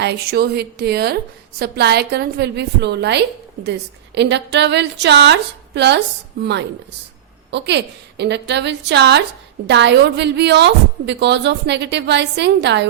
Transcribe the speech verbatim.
I show it here. Supply current will be flow like this. Inductor will charge plus minus. Okay, inductor will charge. Diode will be off because of negative biasing. Diode